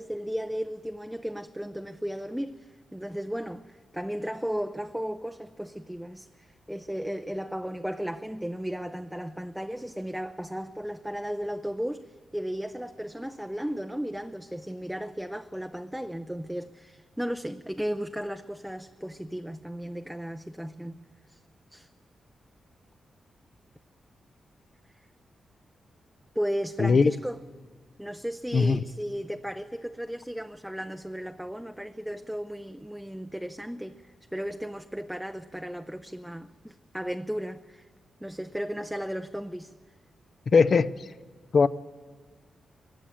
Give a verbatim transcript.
Es el día del último año que más pronto me fui a dormir. Entonces, bueno, también trajo, trajo cosas positivas ese, el, el apagón, igual que la gente no miraba tanto las pantallas y se miraba, pasabas por las paradas del autobús y veías a las personas hablando, ¿no? Mirándose, sin mirar hacia abajo la pantalla. Entonces, no lo sé, hay que buscar las cosas positivas también de cada situación. Pues, Francisco, no sé si, uh-huh. si te parece que otro día sigamos hablando sobre el apagón. Me ha parecido esto muy, muy interesante. Espero que estemos preparados para la próxima aventura. No sé, espero que no sea la de los zombies.